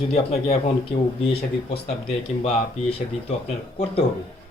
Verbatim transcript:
যদি আপনাকে এখন কেউ বিয়ে শাদীর প্রস্তাব দেয় কিংবা বিয়ে শাদী তো আপনার করতে হবে,